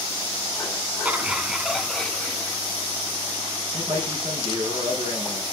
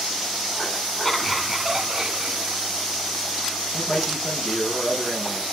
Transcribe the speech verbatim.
It might be some deer or other animals.